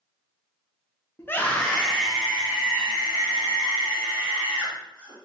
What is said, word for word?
(no speech)